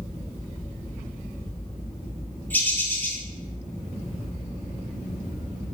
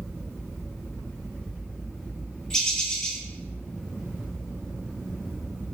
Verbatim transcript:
(no speech)